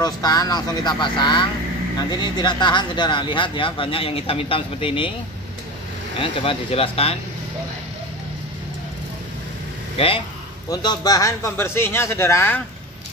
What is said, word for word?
Rostan langsung kita pasang. Nanti ini tidak tahan, saudara. Lihat ya, banyak yang hitam-hitam seperti ini. Ya, coba dijelaskan. Oke, untuk bahan pembersihnya, saudara,